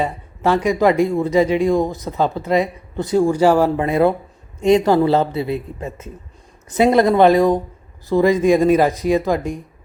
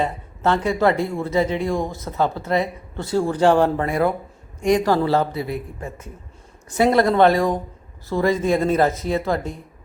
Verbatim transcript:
ਤਾਂ ਕਿ ਤੁਹਾਡੀ ਊਰਜਾ ਜਿਹੜੀ ਉਹ ਸਥਾਪਿਤ ਰਹੇ, ਤੁਸੀਂ ਊਰਜਾਵਾਨ ਬਣੇ ਰਹੋ। ਇਹ ਤੁਹਾਨੂੰ ਲਾਭ ਦੇਵੇਗੀ ਪੈਥੀ। ਸਿੰਘ ਲੱਗਣ ਵਾਲਿਓ, ਸੂਰਜ ਦੀ ਅਗਨੀ ਰਾਸ਼ੀ ਹੈ ਤੁਹਾਡੀ,